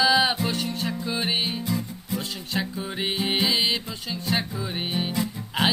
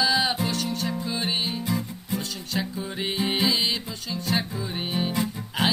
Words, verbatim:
প্রশংসা করি প্রশংসা করি প্রশংসা করি